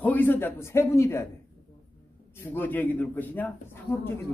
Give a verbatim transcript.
거기서 나도 세 분이 돼야 돼. 주거 지역이 늘 것이냐, 상업 지역이 늘